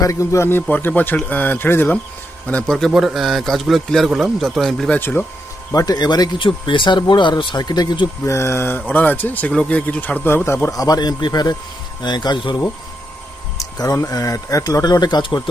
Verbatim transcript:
Amplifier কিন্তু আমি পরকের পর ছেড়ে দিলাম, মানে পরকের পর কাজগুলো ক্লিয়ার করলাম যত এমপ্লিফায়ার ছিল। বাট এবারে কিছু প্রেসার বোর্ড আর সার্কিটে কিছু অর্ডার আছে, সেগুলোকে কিছু ছাড়তে হবে, তারপর আবার এমপ্লিফায়ারে কাজ ধরবো, কারণ লটে লটে কাজ করতে